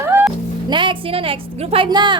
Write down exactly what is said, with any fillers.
Next, sino next? Group five na.